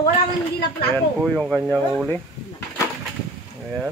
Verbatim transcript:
Wala man hindi lapo-lapo. Ayan po yung kanyang huli. Ayan.